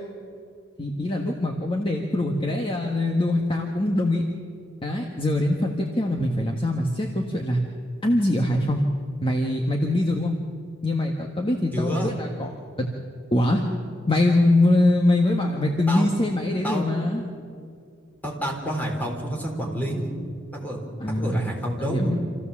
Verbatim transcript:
Thì ý là lúc mà có vấn đề đổi cái đấy uh, đồ tao cũng đồng ý. Đấy, giờ đến phần tiếp theo là mình phải làm sao mà xét câu chuyện là ăn gì ở Hải Phòng. Mày mày từng đi rồi đúng không? Nhưng mày tao, tao biết thì tao biết là có. Ủa? Mày mày mới bảo là mày từng tao, đi xe máy đấy rồi mà. Tao tạt qua Hải Phòng không có sang Quảng Ninh. Tao ở tao ở lại Hải Phòng đâu.